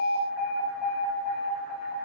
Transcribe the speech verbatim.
(no speech)